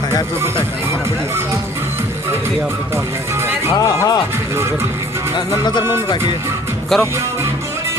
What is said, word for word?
यार तो बता हाँ हाँ नजर में रखिए करो।